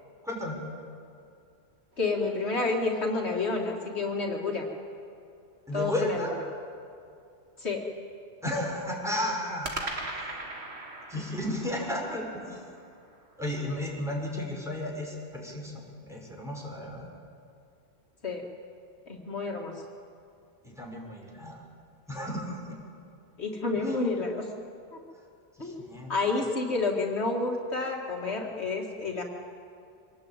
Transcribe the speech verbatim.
Cuéntame. Que mi primera vez viajando en avión, así que una locura. ¿De Todo vuelta? Una locura. Sí. Oye, me, me han dicho que Ushuaia es precioso, es hermoso, la verdad. Sí, es muy hermoso. Y también muy helado. Y también muy helado. Ahí sí que lo que no gusta comer es helado.